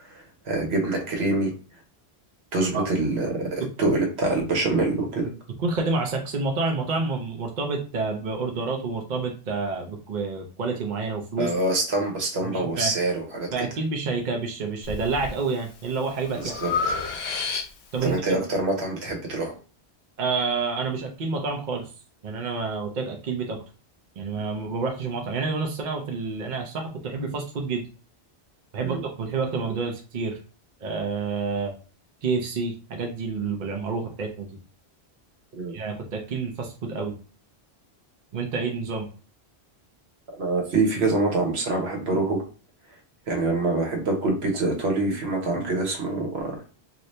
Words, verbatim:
آه، جبنة كريمي تظبط اه. ال- التقل بتاع البشاميل وكده. بتكون خادمه على سكس المطاعم. المطاعم مرتبط آه، باوردرات، ومرتبط آه، بك- بكواليتي معينه وفلوس. اه، اسطمبة اسطمبة مش ف... والسعر وحاجات كده. فاكيد مش هيك مش مش هيدلعك قوي يعني، الا هو هيبقى كده. بالظبط. طب طب انت انت ايه اكتر مطعم بتحب تروح؟ آه انا مش اكيل مطاعم خالص يعني، انا ما قلت لك اكيل بيت اكتر. يعني ما ما بروحش المطعم يعني. انا وانا السنه في ال... انا الصراحه كنت بحب الفاست فود جدا. بحب مم. برضه، كنت بحب اكل ماكدونالدز كتير. آه كي اف سي، الحاجات دي المعروفه بتاعتنا دي. مم. يعني كنت اكيل فاست فود قوي. وانت ايه النظام؟ انا في في كذا مطعم بصراحة بحب اروحه. يعني لما بحب اكل بيتزا ايطالي في مطعم كده اسمه